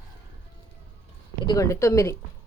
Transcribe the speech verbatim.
ఇదిగోండి తొమ్మిది